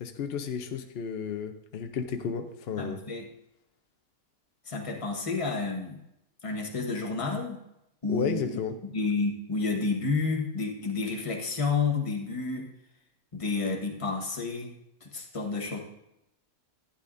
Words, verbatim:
Est-ce que toi, c'est quelque chose que, avec lequel t'es commun? Ça me Enfin, fait, ça me fait penser à euh, un espèce de journal ouais, où, exactement. des- où il y a des buts, des, des réflexions, des buts, des, euh, des pensées, toutes sortes de choses.